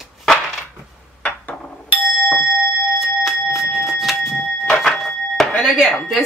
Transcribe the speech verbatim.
And again, this